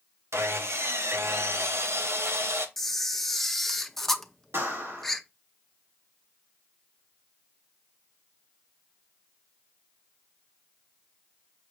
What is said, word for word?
(no speech)